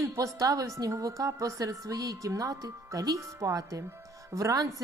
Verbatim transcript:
Він поставив сніговика посеред своєї кімнати та ліг спати. Вранці